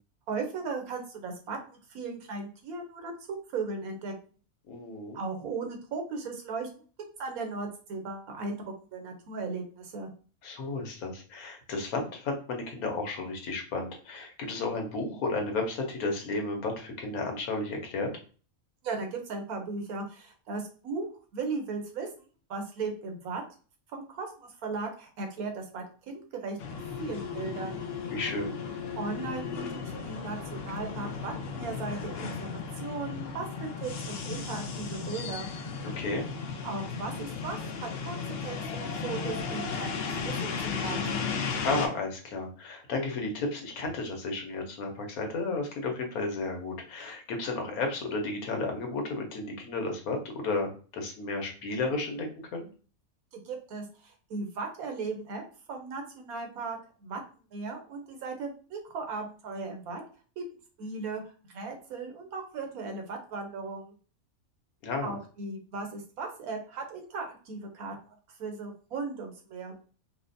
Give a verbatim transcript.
Häufiger kannst du das Bad mit vielen kleinen Tieren oder Zugvögeln entdecken. Mhm. Auch ohne tropisches Leuchten gibt es an der Nordsee beeindruckende Naturerlebnisse. So ist das. Das Watt fanden meine Kinder auch schon richtig spannend. Gibt es auch ein Buch oder eine Website, die das Leben im Watt für Kinder anschaulich erklärt? Ja, da gibt es ein paar Bücher. Das Buch Willi will's wissen, was lebt im Watt vom Kosmos Verlag erklärt das Watt kindgerecht mit vielen Bildern. Wie schön. Online bietet die Nationalpark Wattenmeerseite Informationen, Basteltipps und interaktive Bilder. Okay. Auch Was ist was hat Konsequenzen, Fotos und kleine Schlüsselzuweisungen. Ah, alles klar. Danke für die Tipps. Ich kannte tatsächlich schon die Nationalparkseite, aber das klingt auf jeden Fall sehr gut. Gibt es denn auch Apps oder digitale Angebote, mit denen die Kinder das Watt oder das Meer spielerisch entdecken können? Die gibt es. Die Watt erleben App vom Nationalpark Wattenmeer und die Seite Mikroabenteuer im Watt bieten Spiele, Rätsel und auch virtuelle Wattwanderungen. Ja, Auch die Was ist was App hat interaktive Karten und Quizze rund ums Meer.